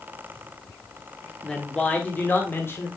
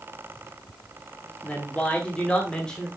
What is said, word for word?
Then why did you not mention